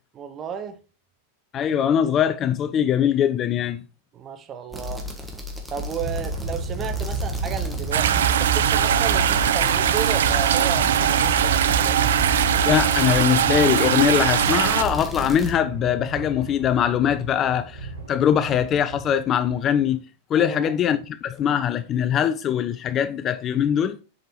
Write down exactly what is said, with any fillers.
والله. ايوه وانا صغير كان صوتي جميل جدا يعني. ما شاء الله. طب ولو سمعت مثلا حاجة من دلوقتي انت بتسمع اصلا الموسيقى بتاع اليومين دول ولا هو زمان وخلاص؟ لا انا بالنسبه لي الاغنيه اللي هسمعها هطلع منها ب- بحاجه مفيده، معلومات بقى، تجربه حياتيه حصلت مع المغني، كل الحاجات دي انا بحب اسمعها. لكن الهلس والحاجات بتاعت اليومين دول